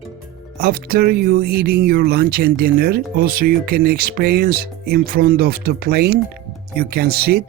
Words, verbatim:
After you eating your lunch and dinner, also you can experience in front of the plane. You can sit